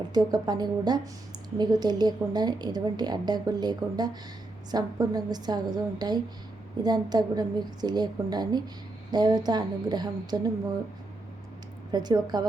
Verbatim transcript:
ప్రతి ఒక్క పని కూడా మీకు తెలియకుండా ఎటువంటి అడ్డంకులు లేకుండా సంపూర్ణంగా సాగుతూ ఉంటాయి. ఇదంతా కూడా మీకు తెలియకుండానే దైవత అనుగ్రహంతో ప్రతి ఒక్క